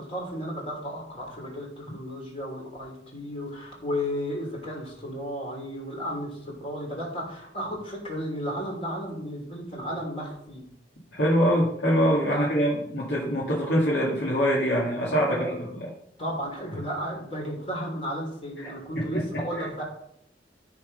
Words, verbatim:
تعرف ان انا بدات اقرا في مجال التكنولوجيا والاي تي والذكاء الاصطناعي والامن السيبراني، بدات اخد فكره ان العالم ده عالم بالنسبه لي كان عالم مخفي. حلو قوي حلو قوي، احنا كده متف- متفقين في ال- في الهوايه دي، يعني اساعدك انا في طبعا لا ده جبتها من على لساني، انا كنت لسه بقول لك ده